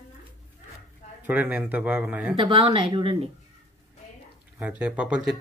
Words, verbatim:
చూడండి ఎంత బాగున్నాయో, ఎంత బాగున్నాయి చూడండి. పప్పుల చట్నీ